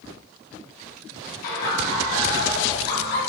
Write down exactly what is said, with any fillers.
(no speech)